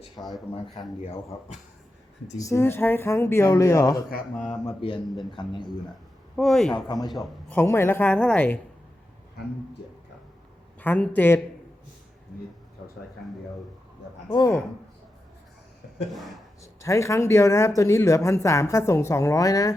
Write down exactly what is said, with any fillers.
ใช้ประมาณครั้งเดียวครับซื้อใช้ครั้งเดียวเลยเหรอครับมามาเปลี่ยนเป็นคันอย่างอื่นอ่ะเฮ้ยเขาเขาไม่ชอบของใหม่ราคาเท่าไหร่พันเจ็ดครับพันเจ็ดนี่เขาใช้ครั้งเดียวเหลือพันสามใช้ครั้งเดียวนะครับตัวนี้เหลือพันสามค่าส่งสองร้อยนะ